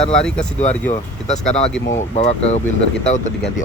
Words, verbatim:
lari ke Sidoarjo. Kita sekarang lagi mau bawa ke builder kita untuk diganti